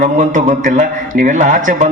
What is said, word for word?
ನಮಗಂತೂ ಗೊತ್ತಿಲ್ಲ. ನೀವೆಲ್ಲ ಆಚೆ ಬಂದ